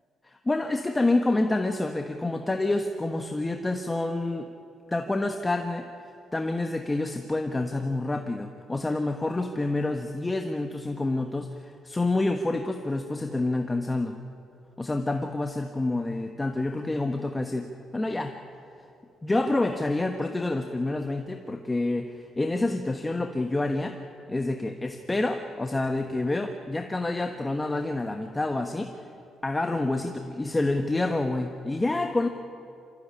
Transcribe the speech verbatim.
Bueno, es que también comentan eso, de que como tal ellos, como su dieta son, tal cual no es carne, también es de que ellos se pueden cansar muy rápido. O sea, a lo mejor los primeros diez minutos, cinco minutos son muy eufóricos, pero después se terminan cansando. O sea, tampoco va a ser como de tanto. Yo creo que llega un punto que va a decir, bueno, ya. Yo aprovecharía, por eso digo de los primeros veinte, porque en esa situación lo que yo haría es de que espero, o sea, de que veo, ya que no haya tronado a alguien a la mitad o así, agarro un huesito y se lo entierro, güey. Y ya con